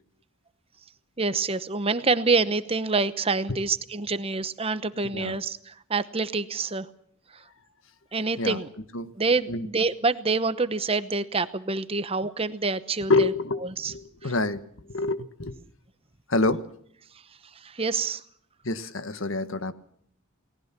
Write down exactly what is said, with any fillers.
Yes, yes. Women can be anything like scientists, engineers, Yeah, entrepreneurs, athletics, uh, yeah. anything. And so, They mm, they but they want to decide their capability. How can they achieve their goals? right. Hello. Yes. Yes. Uh, sorry, I thought I